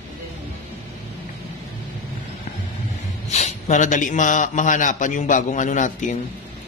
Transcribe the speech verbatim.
Para dali ma mahanapan yung bagong ano natin.